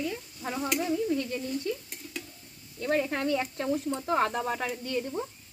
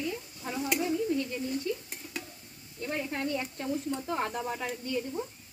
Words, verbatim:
ভালোভাবে আমি ভেজে নিয়েছি। এবার এখানে আমি এক চামচ মতো আদা বাটা দিয়ে দেবো।